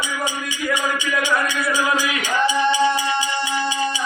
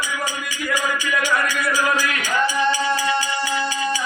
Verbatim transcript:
దేవుడి పిల్లగానికి తెలియదు